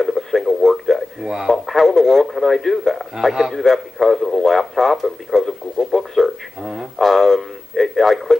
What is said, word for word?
end of a single workday. Wow. Uh, how in the world can I do that? Uh-huh. I can do that because of a laptop and because of Google Book Search. Uh-huh. um, it, I couldn't